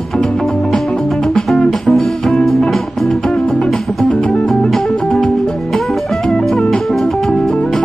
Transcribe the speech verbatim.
(no speech)